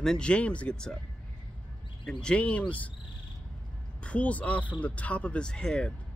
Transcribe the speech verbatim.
And then James gets up. And James pulls off from the top of his head